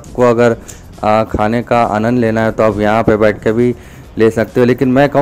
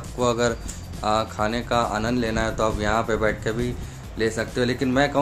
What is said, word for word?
आपको अगर आ, खाने का आनंद लेना है तो आप यहाँ पे बैठ के भी ले सकते हो। लेकिन मैं